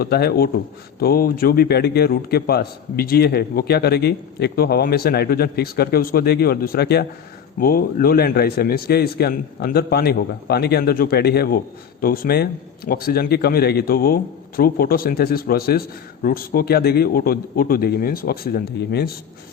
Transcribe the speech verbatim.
होता है O two. तो जो भी पेड़ के रूट के पास बीजीए है वो क्या करेगी, एक तो हवा में से नाइट्रोजन फिक्स करके उसको देगी और दूसरा क्या, वो लो लैंड राइस है, मीन्स के इसके अंदर पानी होगा, पानी के अंदर जो पेड़ी है वो, तो उसमें ऑक्सीजन की कमी रहेगी, तो वो थ्रू फोटोसिंथेसिस प्रोसेस रूट्स को क्या देगी, ओ टू ओ टू देगी, मीन्स ऑक्सीजन देगी। मीन्स